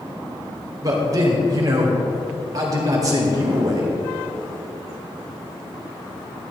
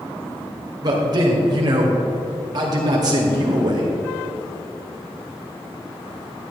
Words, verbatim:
Well, then, you know, I did not send you away.